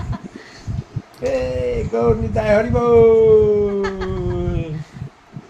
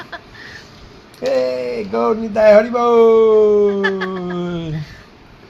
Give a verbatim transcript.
Hey, go Nitai, Haribol!